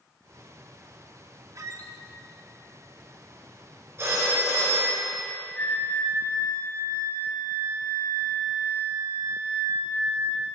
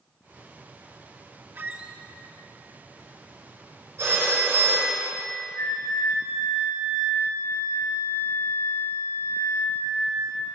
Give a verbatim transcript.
(no speech)